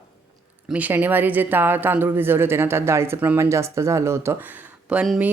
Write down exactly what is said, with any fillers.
मी शनिवारी जे ता तांदूळ भिजवले होते ना त्यात डाळीचं प्रमाण जास्त झालं होतं, पण मी